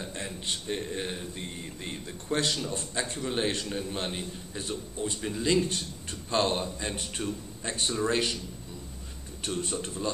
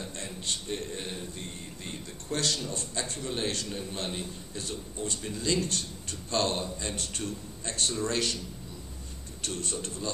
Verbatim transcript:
and uh, the, the, the question of accumulation and money has always been linked to power and to acceleration, to sort of velocity.